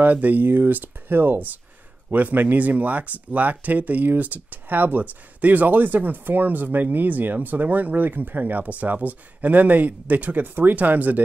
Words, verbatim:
They used pills. With magnesium lactate, they used tablets. They used all these different forms of magnesium, so they weren't really comparing apples to apples. And then they, they took it three times a day.